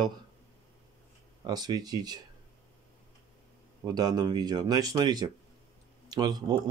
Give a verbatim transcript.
осветить в данном видео. Значит, смотрите. Вот,